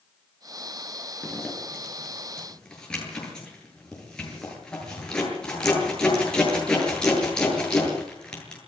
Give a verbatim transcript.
(no speech)